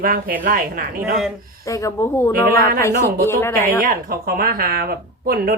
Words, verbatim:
วางแผนไล่ขนาดนี้เนาะแต่กับโบฮูเนาะว่าใครสิเองแล้วได้เนาะเขาเขามาหาแบบป่น